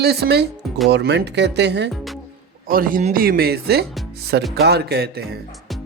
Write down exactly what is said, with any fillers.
English में government कहते हैं और हिंदी में इसे सरकार कहते हैं।